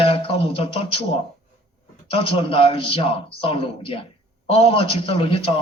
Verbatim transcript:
搞木找找车，找车那要上路的，哦，去找路你找。